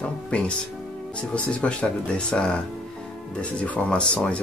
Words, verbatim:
Então pense, se vocês gostaram dessa, dessas informações,